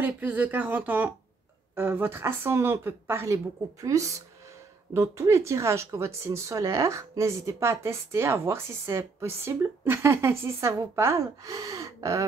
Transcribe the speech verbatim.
Les plus de quarante ans, euh, votre ascendant peut parler beaucoup plus dans tous les tirages que votre signe solaire. N'hésitez pas à tester, à voir si c'est possible, si ça vous parle. Euh,